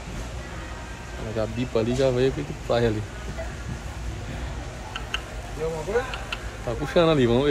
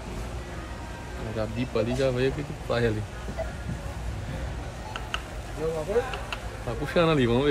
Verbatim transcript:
A bipa ali já veio, o que que faz ali? Tá puxando ali, vamos ver.